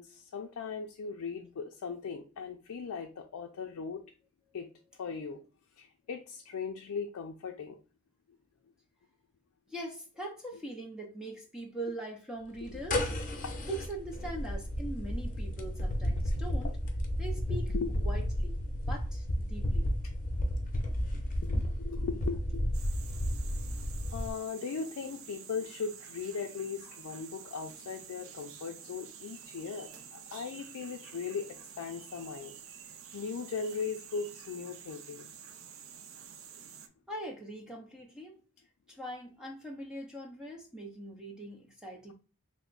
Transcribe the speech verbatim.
Sometimes you read bo- something and feel like the author wrote it for you. It's strangely comforting. Yes, that's a feeling that makes people lifelong readers. Books understand us in many people sometimes don't. They speak quietly but deeply. Uh, do you think people should read at least one book outside their comfort zone each year? I feel it really expands the mind. New genres, books, new thinking. I agree completely. Trying unfamiliar genres, making reading exciting